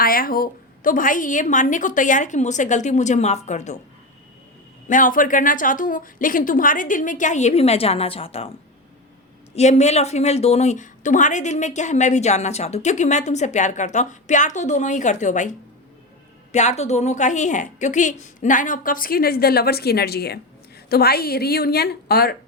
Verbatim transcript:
आया हो तो भाई ये मानने को तैयार है कि मुझसे गलती, मुझे माफ़ कर दो, मैं ऑफ़र करना चाहता हूँ, लेकिन तुम्हारे दिल में क्या है ये भी मैं जानना चाहता हूँ। ये मेल और फीमेल दोनों ही, तुम्हारे दिल में क्या है मैं भी जानना चाहता हूँ, क्योंकि मैं तुमसे प्यार करता हूँ। प्यार तो दोनों ही करते हो भाई, प्यार तो दोनों का ही है, क्योंकि नाइन ऑफ कप्स की एनर्जी द लवर्स की एनर्जी है। तो भाई रीयूनियन और